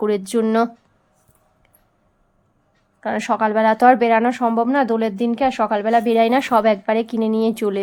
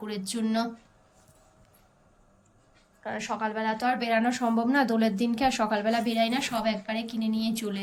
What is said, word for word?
ঠাকুরের জন্য, কারণ সকালবেলা তো আর বেরানো সম্ভব না, দোলের দিনকে আর সকালবেলা বেরাই না, সব একবারে কিনে নিয়ে চলে